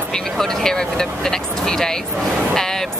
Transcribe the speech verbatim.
being recorded here over the, the next few days. Um,